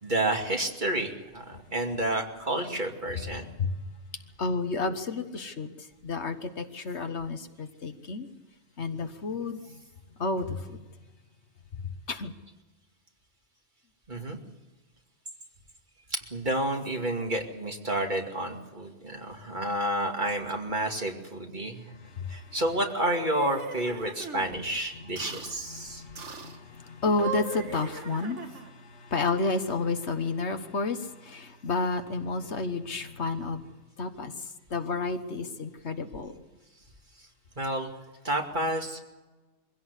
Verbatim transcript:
the history uh, and the culture person. Oh, you absolutely should. The architecture alone is breathtaking. And the food, oh, the food. Hmm. Don't even get me started on food. You know, uh, I'm a massive foodie. So, what are your favorite Spanish dishes? Oh, that's a tough one. Paella is always a winner, of course, but I'm also a huge fan of tapas. The variety is incredible. Well, tapas